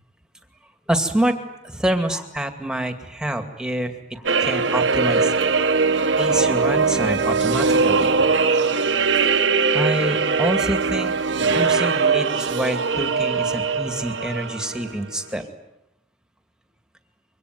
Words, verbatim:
A smart thermostat might help if it can optimize A C runtime automatically. I also think using it while cooking is an easy energy saving step.